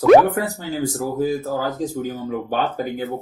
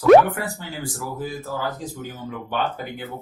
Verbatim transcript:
तो hello friends, my name is Rohit और आज के इस वीडियो में हम लोग बात करेंगे वो